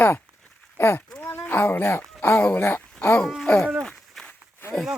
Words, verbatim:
เออเออเอาแล้วเอาแล้วเอาเออ